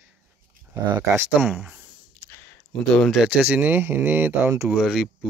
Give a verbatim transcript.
uh, custom. Untuk Honda Jazz ini ini tahun dua ribu